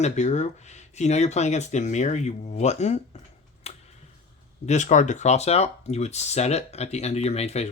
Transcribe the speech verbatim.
Nibiru. If you know you're playing against the Amir, you wouldn't discard the cross out. You would set it at the end of your main phase